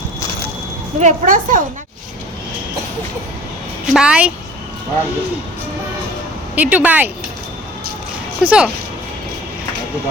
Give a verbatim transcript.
నువ్వు ఎప్పుడు వస్తావు? బాయ్ ఇటు బాయ్ కూసో.